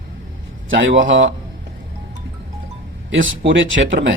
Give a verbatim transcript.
चाहे वह इस पूरे क्षेत्र में